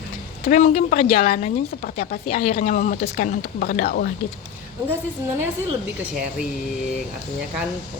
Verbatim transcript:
Tapi mungkin perjalanannya seperti apa sih akhirnya memutuskan untuk berdakwah gitu? Enggak sih, sebenarnya sih lebih ke sharing. Artinya kan